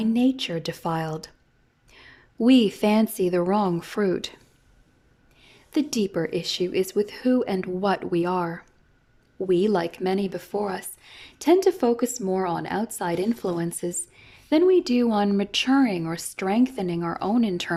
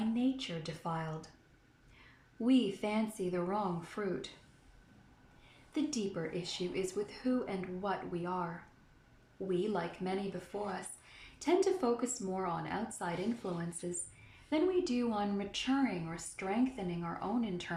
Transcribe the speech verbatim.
nature defiled. We fancy the wrong fruit. The deeper issue is with who and what we are. We, like many before us, tend to focus more on outside influences than we do on maturing or strengthening our own internal